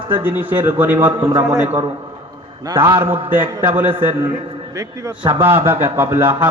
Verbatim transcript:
পাঁচটা জিনিসের গনিমত তোমরা মনে করো। তার মধ্যে একটা বলেছেন ব্যক্তিগত শাবাবাকা ক্বাবলা